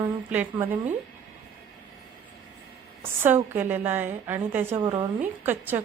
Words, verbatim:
प्लेटमध्ये मी सर्व केलेला आहे आणि त्याच्याबरोबर मी कच्च्या